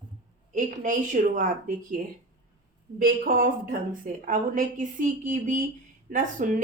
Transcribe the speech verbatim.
एक नई शुरुआत। देखिए बेखौफ ढंग से अब उन्हें किसी की भी ना सुनने